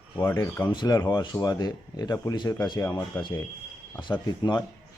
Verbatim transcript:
ওয়ার্ডের কাউন্সিলর হওয়ার সুবাদে এটা পুলিশের কাছে আমার কাছে আশাতীত নয়।